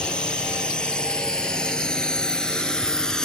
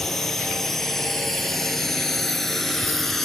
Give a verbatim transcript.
(no speech)